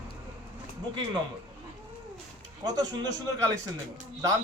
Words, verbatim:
Booking নম্বর। কত সুন্দর সুন্দর কালেকশন দেখুন। দাম